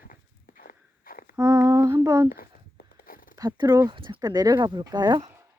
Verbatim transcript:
어, 한번 밭으로 잠깐 내려가 볼까요?